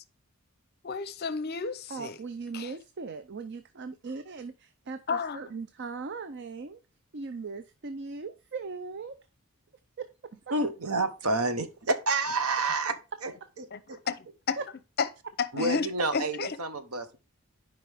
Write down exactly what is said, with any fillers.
Where's the music? Oh, well, you missed it. When you come in after oh. a certain time, you miss the music. Not funny. Well, you know, Amy, some of us